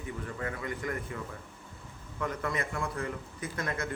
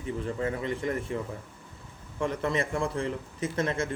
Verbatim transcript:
কি বুঝাবো, এনেকৈ লিখিলে লিখিব পাৰে। ফল এইটো আমি এক নম্বৰত হৈ গ'লোঁ। ঠিক তেনেকৈ